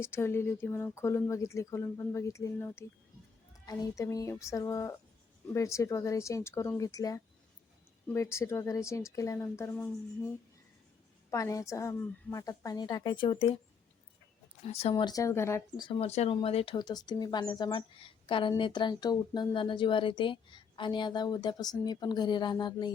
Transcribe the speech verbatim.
ठेवलेली होती म्हणून खोलून बघितली, खोलून पण बघितलेली नव्हती. आणि इथे मी सर्व बेडशीट वगैरे चेंज करून घेतल्या. बेडशीट वगैरे चेंज केल्यानंतर मग मी पाण्याचा माठात पाणी टाकायचे होते. समोरच्याच घरात समोरच्या रूममध्ये ठेवत असते मी पाण्याचा माठ, कारण नेत्रांचं उठणं जाणं जीवावर येते. आणि आता उद्यापासून मी पण घरी राहणार नाही.